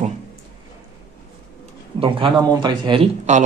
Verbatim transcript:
Donc, هنا مونطريتها لي.